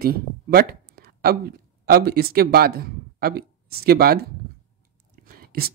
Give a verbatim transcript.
थी। बट अब अब इसके बाद अब इसके बाद इस